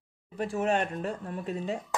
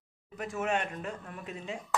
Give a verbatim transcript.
ഇപ്പോൾ ചൂടായിട്ടുണ്ട്. നമുക്കിതിൻ്റെ